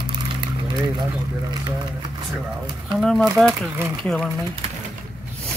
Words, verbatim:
Well, hey, I don't get outside two hours. I know my back has been killing me.